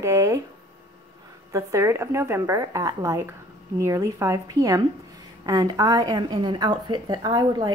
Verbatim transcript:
Day, the third of November at like nearly five p m and I am in an outfit that I would like